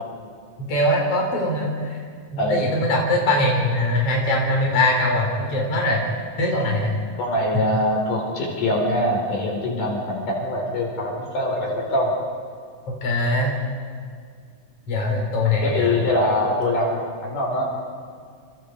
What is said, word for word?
Kêu á, có chứ luôn á. Tới Ờ, vậy tôi mới đọc tới ba nghìn hai trăm năm mươi ba câu rồi tôi chưa đọc hết rồi, tới câu này nè. câu này à, thuộc truyện Kiều nha, thể hiện tinh thần thẳng thắn và khiêm tốn sau lại phải mất công. Ok, giờ tôi Thế nè. thì thế là tôi đang thắng rồi đó.